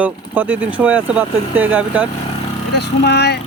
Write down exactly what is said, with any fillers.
কতদিন সময় আছে বাচ্চা দিতে গাভীটার? এটা সময়